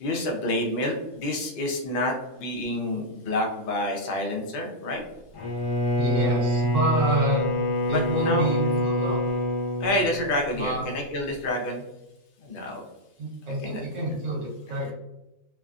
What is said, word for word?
Use a blade mill. This is not being blocked by silencer, right? Yes, but it But will now, be full of. hey, there's a dragon here. Can But I kill this dragon? No, I I think you cannot. can kill the dragon.